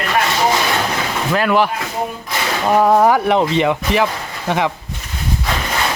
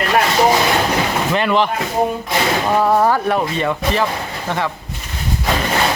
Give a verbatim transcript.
แม่นวะอ๋อเหล้าเบียร์เทียบนะครับ